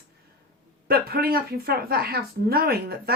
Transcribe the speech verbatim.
But pulling up in front of that house knowing that that